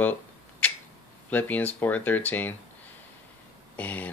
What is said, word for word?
Philippians four thirteen, and